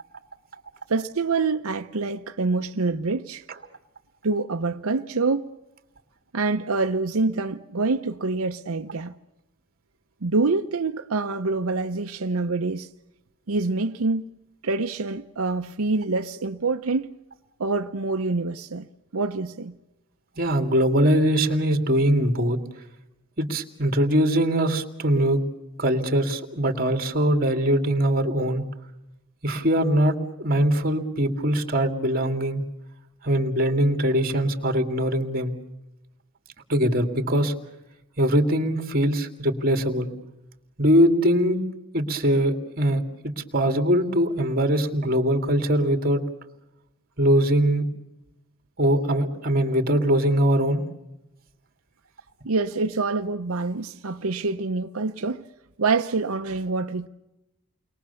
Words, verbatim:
Festival act like emotional bridge to our culture, and uh, losing them going to create a gap. Do you think uh, globalization nowadays is making tradition uh, feel less important or more universal? What do you say? Yeah, globalization is doing both. It's introducing us to new cultures but also diluting our own. If we are not mindful, people start belonging, I mean, blending traditions or ignoring them together because everything feels replaceable. Do you think it's a, uh, it's possible to embrace global culture without losing, oh, I mean, I mean without losing our own? Yes, it's all about balance, appreciating new culture while still honoring what we